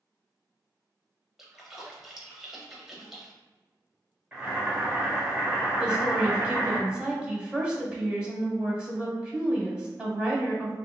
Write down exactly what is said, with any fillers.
The story of Cupid and Psyche first appears in the works of Apuleius, a writer of